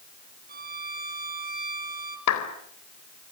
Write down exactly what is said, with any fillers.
(no speech)